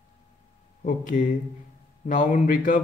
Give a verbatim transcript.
Okay. Now in recovery